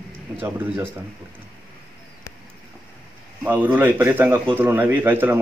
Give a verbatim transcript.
మంచి అభివృద్ధి చేస్తానని కోరుతున్నాను. మా ఊరిలో విపరీతంగా కోతులు ఉన్నవి. రైతుల